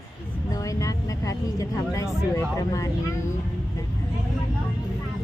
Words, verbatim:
น้อยนักนะคะที่จะทำได้สวยประมาณนี้นะคะ